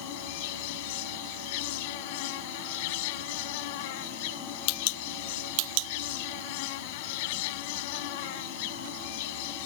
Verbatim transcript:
(no speech)